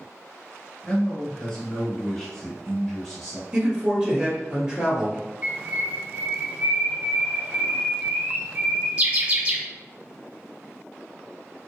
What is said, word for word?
Hemmo has no wish to injure society. He could forge ahead on travel.